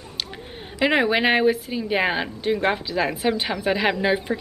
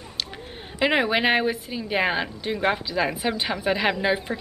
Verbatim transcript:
I don't know, when I was sitting down doing graphic design, sometimes I'd have no freaking